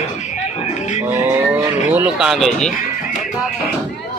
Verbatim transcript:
और वो लोग कहाँ गए जी?